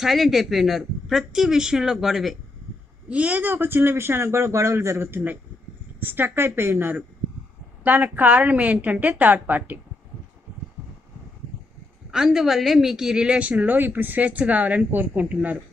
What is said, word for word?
Silent అయిపోయినారు. ప్రతి విషయంలో గొడవే, ఏదో ఒక చిన్న విషయానికి కూడా గొడవలు జరుగుతున్నాయి, స్టక్ అయిపోయి ఉన్నారు. దానికి కారణం ఏంటంటే థర్డ్ పార్టీ. అందువల్లే మీకు ఈ రిలేషన్లో ఇప్పుడు స్వేచ్ఛ కావాలని కోరుకుంటున్నారు.